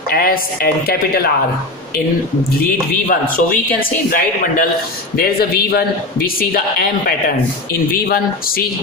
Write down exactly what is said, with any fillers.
S and capital R in lead V one. So we can see in right bundle there is a V one, we see the M pattern in V one, see